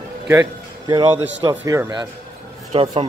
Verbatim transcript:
Get, get all this stuff here, man. Start from